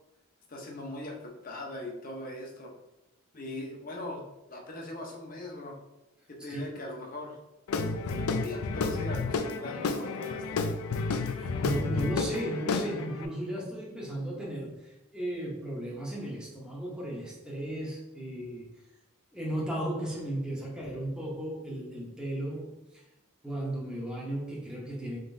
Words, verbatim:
está siendo muy afectada y todo esto. Y bueno, apenas llevas un mes, bro. Que te diré que a lo mejor tiempo se irá acostumbrando con todo esto. No lo sé, no lo sé. Incluso ya estoy empezando a tener eh, problemas en el estómago por el estrés. eh, he notado que se me empieza a caer un poco el, el pelo cuando me baño, que creo que tiene